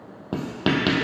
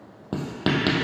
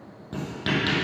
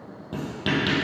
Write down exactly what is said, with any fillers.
(no speech)